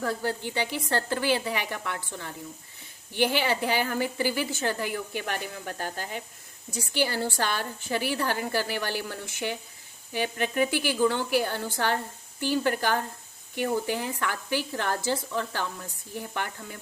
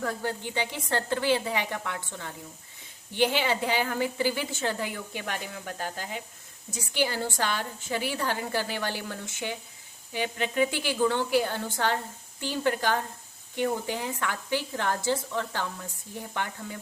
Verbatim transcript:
भगवद गीता के सत्रहवें अध्याय का पाठ सुना रही हूँ। यह अध्याय हमें त्रिविध श्रद्धा योग के बारे में बताता है, जिसके अनुसार शरीर धारण करने वाले मनुष्य प्रकृति के गुणों के अनुसार तीन प्रकार के होते हैं, सात्विक, राजस और तामस। यह पाठ हमें